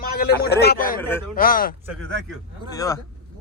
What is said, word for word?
मागले मोठा ताप आहे. हा सगळं दाखव.